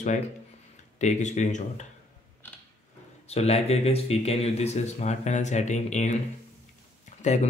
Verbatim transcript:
swipe, take a screenshot. So like that guys, we can use this smart panel setting in the